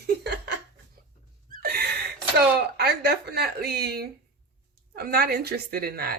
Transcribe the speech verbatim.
So I'm definitely, I'm not interested in that.